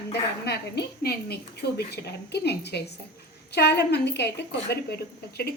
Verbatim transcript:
అందరూ అన్నారని నేను మీకు చూపించడానికి నేను చేశాను. చాలామందికి అయితే కొబ్బరి పెరుగు పచ్చడి